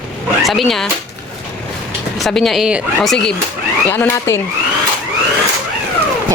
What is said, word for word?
Sabi niya, sabi niya eh, oh sige, i-ano natin.